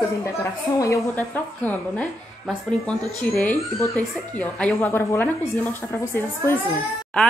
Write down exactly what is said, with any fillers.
coisinha de decoração, aí eu vou estar trocando, né? Mas por enquanto eu tirei e botei isso aqui, ó. Aí eu vou, agora vou lá na cozinha mostrar pra vocês as coisinhas.